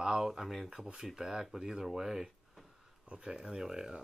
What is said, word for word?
out. I mean, a couple feet back, but either way. Okay, anyway, uh,